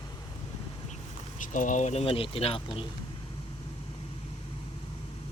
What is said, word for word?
Kawawa naman eh, tinapon.